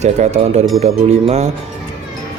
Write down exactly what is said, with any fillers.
Jaga tahun dua ribu dua puluh lima.